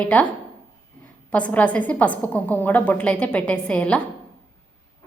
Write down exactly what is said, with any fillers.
బయట పసుపు రాసేసి పసుపు కుంకుమ కూడా బొట్లు అయితే పెట్టేసేయాల.